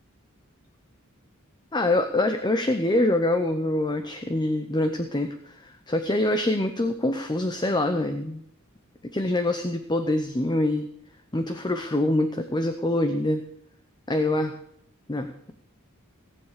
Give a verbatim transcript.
Ah, eu, eu, ach- eu cheguei a jogar o Overwatch e, durante um tempo. Só que aí eu achei muito confuso, sei lá, velho. Aqueles negocinhos de poderzinho e muito frufru, muita coisa colorida. Aí eu, ah, não.